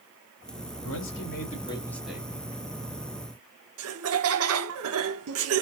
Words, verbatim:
Kerensky made the great mistake.